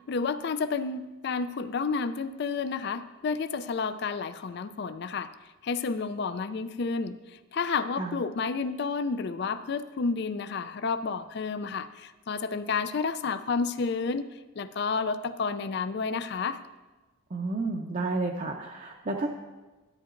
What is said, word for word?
หรือว่าการจะเป็นการขุดร่องน้ำตื้นๆนะคะเพื่อที่จะชะลอการไหลของน้ำฝนนะคะให้ซึมลงบ่อมากยิ่งขึ้นถ้าหากว่าปลูกค่ะไม้ยืนต้นหรือว่าพืชคลุมดินนะคะรอบบ่อเพิ่มอะค่ะก็จะเป็นการช่วยรักษาความชื้นแล้วก็ลดตะกอนในน้ำด้วยนะคะ อืมได้เลยค่ะแล้วถ้า